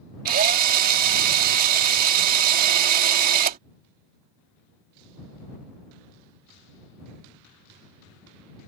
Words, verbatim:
(no speech)